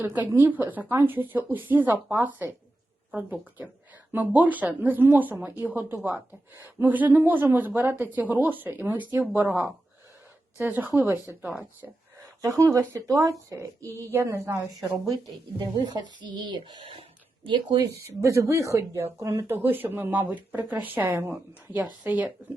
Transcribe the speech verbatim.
Кілька днів закінчуються усі запаси продуктів. Ми більше не зможемо їх готувати. Ми вже не можемо збирати ці гроші, і ми всі в боргах. Це жахлива ситуація. Жахлива ситуація, і я не знаю, що робити, і де вихід з цієї якоїсь безвиходя, крім того, що ми, мабуть, прекращаємо. Я все